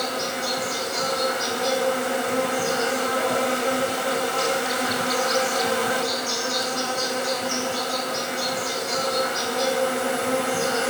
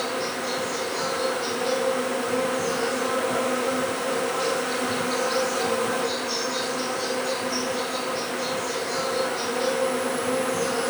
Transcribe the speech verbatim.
(no speech)